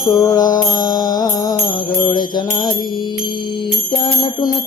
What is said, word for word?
सोळा गवळ्याच्या नारी त्या नटून